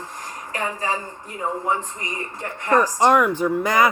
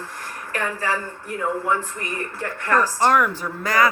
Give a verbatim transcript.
And then, you know, once we get past... Her arms are massive.